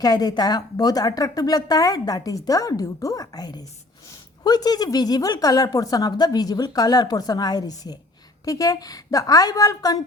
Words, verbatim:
क्या देता है, बहुत अट्रैक्टिव लगता है, that is the due to iris. Which is visible colour portion of the visible colour portion iris है, ठीक है। The I bulb